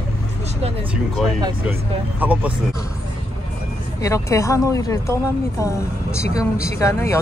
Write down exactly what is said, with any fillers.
두 시간에 지금 거의 학원 버스. 이렇게 하노이를 떠납니다. 지금 시간은